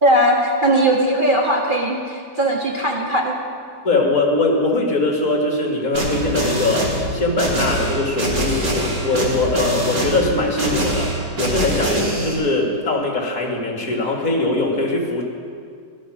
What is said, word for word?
对啊，那你有机会的话，可以真的去看一看。对，我我我会觉得说，就是你刚刚推荐的那个仙本那这个水屋，我我呃，我觉得是蛮吸引我的。我是很想就是到那个海里面去，然后可以游泳，可以去浮